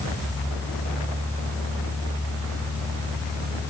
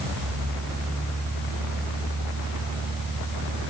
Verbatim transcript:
(no speech)